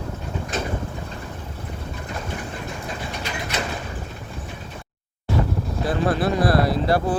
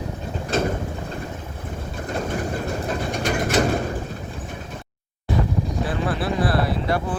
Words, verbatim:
तर म्हणून इंदापूर